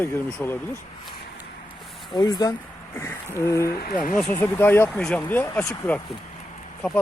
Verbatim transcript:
girmiş olabilir. O yüzden e, yani nasıl olsa bir daha yapmayacağım diye açık bıraktım.